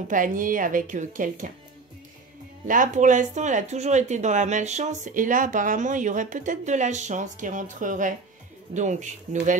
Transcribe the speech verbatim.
accompagner avec euh, quelqu'un. Là, pour l'instant, elle a toujours été dans la malchance. Et là, apparemment, il y aurait peut-être de la chance qui rentrerait. Donc, nouvelle